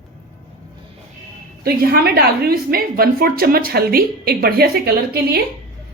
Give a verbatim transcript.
तो यहाँ मैं डाल रही हूँ इसमें वन फोर्थ चम्मच हल्दी, एक बढ़िया से कलर के लिए,